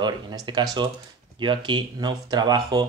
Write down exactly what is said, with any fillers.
Y en este caso yo aquí no trabajo